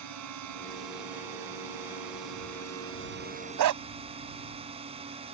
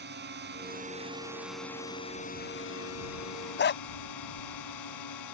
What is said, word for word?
(no speech)